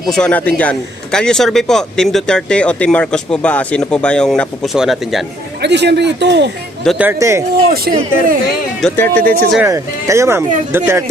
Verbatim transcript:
Pupusuan natin dyan. Kalye survey po, Team Duterte o Team Marcos po ba? Sino po ba yung napupusuan natin dyan? Ay di siyempre ito. Duterte. Oo, siyempre. Duterte din si sir. Kayo ma'am, Duterte.